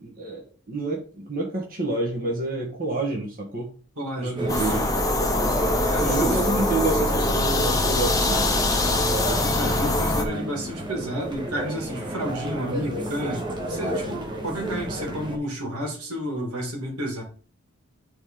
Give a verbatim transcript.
Não é, não é cartilagem, mas é colágeno, sacou? Não é Colágeno. gordura. É, eu não entendo essa questão da musculação. É, eu considero ele bastante pesado, em carnes assim de fraldinha, ali, picanha. Você, tipo, qualquer carne que você come no churrasco, você vai ser bem pesado.